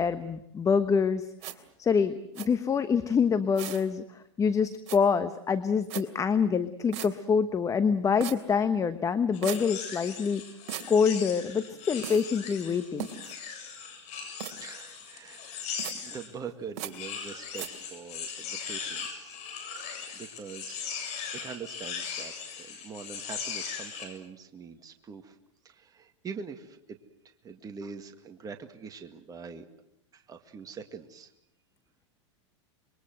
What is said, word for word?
burgers. Sorry, before eating the burgers, you just pause, adjust the angle, click a photo, and by the time you're done, the burger is slightly colder but still patiently waiting. The burger deserves respect for the patience because it understands that modern happiness sometimes needs proof, even if it delays gratification by a few seconds.